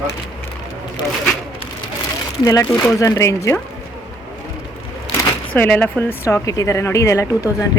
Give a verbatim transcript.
ಇದೆಲ್ಲ two thousand range. So ಇಲ್ಲೆಲ್ಲ full stack ಇಟ್ಟಿದ್ದಾರೆ ನೋಡಿ. ಇದೆಲ್ಲ ಟೂ ತೌಸಂಡ್